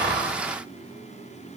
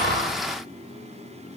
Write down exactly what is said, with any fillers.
(no speech)